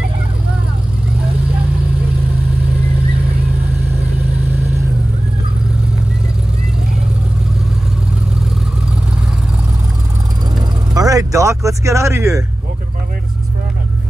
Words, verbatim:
All right, Doc, let's get out of here. Welcome to my latest experiment.